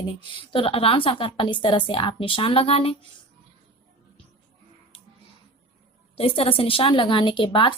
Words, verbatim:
लें। तो राउंड आकार पर इस तरह से आप निशान लगा लें। तो इस तरह से निशान लगाने के बाद